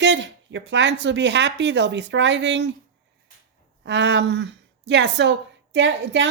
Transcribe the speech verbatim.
Good. Your plants will be happy. They'll be thriving. Um, yeah, so down, down